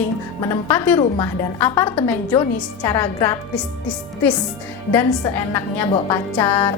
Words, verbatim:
menempati rumah dan apartemen Joni secara gratis tis tis dan seenaknya bawa pacar,